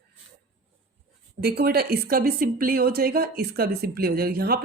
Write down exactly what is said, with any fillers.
देखो बेटा इसका भी सिंपली हो जाएगा, इसका भी सिंपली हो जाएगा। यहाँ पे